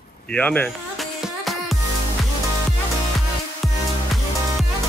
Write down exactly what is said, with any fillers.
Yeah, man.